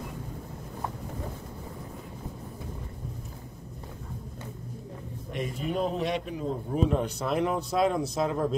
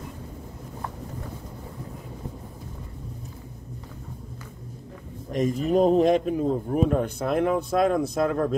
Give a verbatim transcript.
Hey, do you know who happened to have ruined our sign outside on the side of our building?